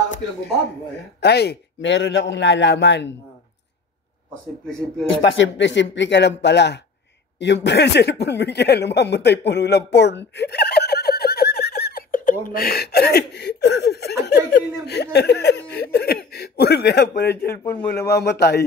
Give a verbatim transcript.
Pinagbabago eh. Ay, meron akong nalaman. Ah, pasimple-simple lang. Pasimple-simple ka lang pala. Yung pala cellphone mo kaya namamatay puno ng porn. Porn lang. At kay kilim. Kaya pala cellphone mo namamatay.